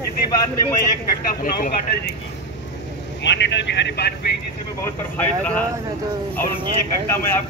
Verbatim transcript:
इसी बात में मैं एक घटना सुनाऊंगा अटल जी की। माननीय अटल बिहारी वाजपेयी जी से मैं बहुत प्रभावित रहा और उनकी एक घटना मैं आपको